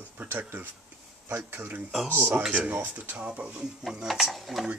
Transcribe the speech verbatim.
protective pipe coating oh, sizing okay. off the top of them when that's when we